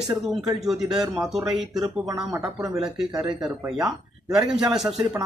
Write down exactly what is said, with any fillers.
பேசுறது உங்கள் ஜோதிடர் மதுரை திருப்புவனம் மடப்புறம் விளக்கு கரு கருப்பையா. இது வரைக்கும் சேனலை சப்ஸ்கிரைப் பண்ண